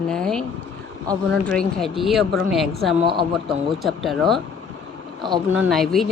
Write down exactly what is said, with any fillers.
Nay, obono drawing khaidi, obono exam o obor tongo chapter o, obono nai video.